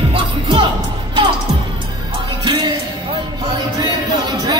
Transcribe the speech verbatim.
Watch me club. Uh. Holly drip, Holly drip, Holly drip.